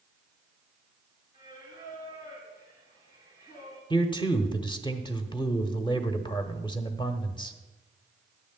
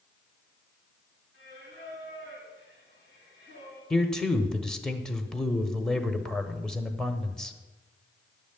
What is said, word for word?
Here, too, the distinctive blue of the Labor Department was in abundance.